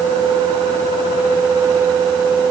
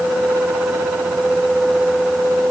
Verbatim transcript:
(no speech)